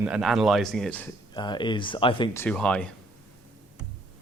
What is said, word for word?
and analysing it uh, is, I think, too high.